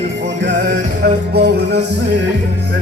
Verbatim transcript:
الفؤاد حبه ونصيب